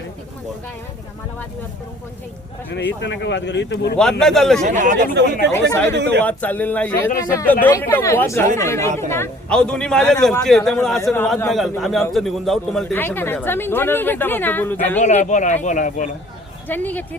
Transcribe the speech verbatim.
वाद नाही चाललं साहेब, इथं वाद चाललेला नाहीये. दोन मिनिटं वाद झाले नाही. अहो दोन्ही माझ्याच घरचे त्यामुळे असं वाद नाही घालत. आम्ही आमचं निघून जाऊ, तुम्हाला टेन्शन नाही. बोला बोला बोला बोला ज्यांनी घेतली